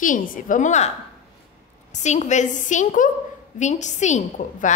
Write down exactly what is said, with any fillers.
quinze. Vamos lá. cinco vezes cinco, vinte e cinco. Vai.